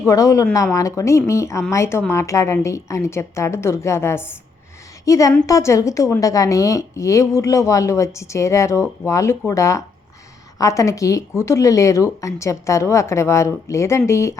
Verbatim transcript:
గొడవలున్నా మానుకొని మీ అమ్మాయితో మాట్లాడండి అని చెప్తాడు దుర్గాదాస్. ఇదంతా జరుగుతూ ఉండగానే ఏ ఊర్లో వాళ్ళు వచ్చి చేరారో వాళ్ళు కూడా అతనికి కూతుర్లు లేరు అని చెప్తారు అక్కడి వారు. లేదండి,